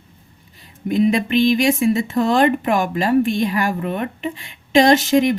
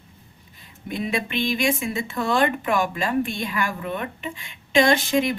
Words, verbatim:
In the previous, in the third problem, we have wrote tertiary